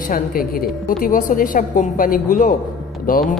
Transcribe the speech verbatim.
প্রতিষ্ঠানকে ঘিরে। প্রতি বছর এসব কোম্পানিগুলো